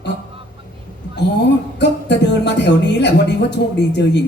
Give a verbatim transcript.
อ๋อก็จะเดินมาแถวนี้แหละพอดีว่าโชคดีเจอหญิง